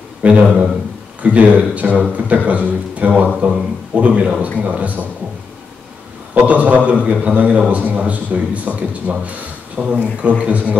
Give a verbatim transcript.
왜냐하면 그게 제가 그때까지 배워왔던 옳음이라고 생각을 했었고, 어떤 사람들은 그게 반항이라고 생각할 수도 있었겠지만 저는 그렇게 생각